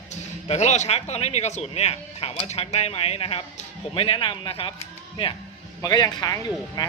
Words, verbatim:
แต่ถ้าเราชักตอนไม่มีกระสุนเนี่ยถามว่าชักได้ไหมนะครับผมไม่แนะนำนะครับเนี่ยมันก็ยังค้างอยู่นะ